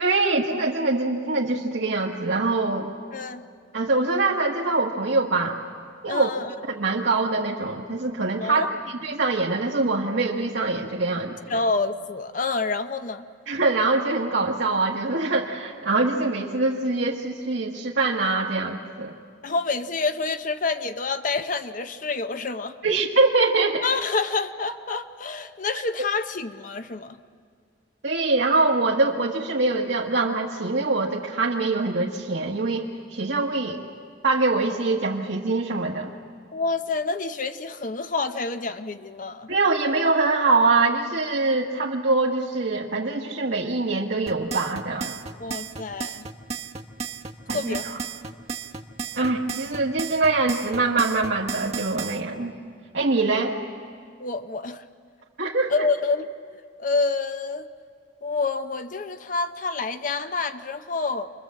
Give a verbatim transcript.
对，真的真的真真的就是这个样子。然后嗯当时我说那咱就当我朋友吧，因为我朋友嗯嗯，还蛮高的那种，但是可能他已哦，经对上眼了，但是我还没有对上眼这个样子。笑死了，嗯，然后呢？然后就很搞笑啊，就是然后就是每次都是约出去吃饭呐、这样子。然后每次约出去吃饭，你都要带上你的室友是吗？那是他请吗？是吗？对，然后我的我就是没有让让他请，因为我的卡里面有很多钱，因为学校会发给我一些奖学金什么的。哇塞，那你学习很好才有奖学金呢。没有也没有很好啊，就是差不多就是反正就是每一年都有吧，这样。哇塞，特别好。哎，其实就是那样子，慢慢慢慢的就那样。哎，你嘞？我我呃，我我就是他，他来加拿大之后，